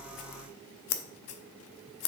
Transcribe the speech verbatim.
(no speech)